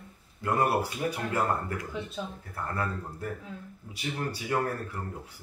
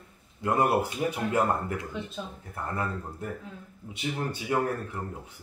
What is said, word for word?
면허가 없으면 정비하면 안 되거든요. 그렇죠. 그래서 안 하는 건데 음. 집은 지경에는 그런 게 없어요.